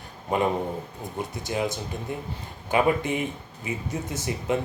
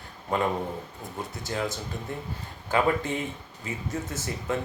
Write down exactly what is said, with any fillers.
మనము గుర్తు చేయాల్సి ఉంటుంది. కాబట్టి విద్యుత్ సిబ్బంది